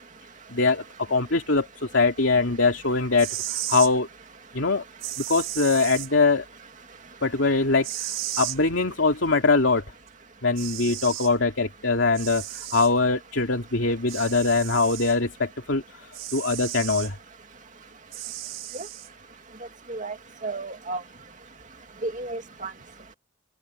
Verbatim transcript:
they are accomplished to the society, and they are showing that how, you know, because uh, at the particular age, like upbringings also matter a lot when we talk about our characters, and uh, how our children behave with others, and how they are respectful to others and all. Yeah, that's correct. So, um, being responsible